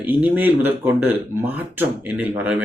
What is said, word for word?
இனிமேல் முதற்கொண்டு மாற்றம் என்னில் வர வேண்டும்.